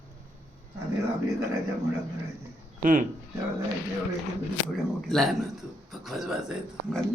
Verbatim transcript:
आम्ही भाकरी करायच्या मुळात करायचे तेव्हा जायचे एवढे पुढे मोठे लहान होतो पक्वास वाचायचं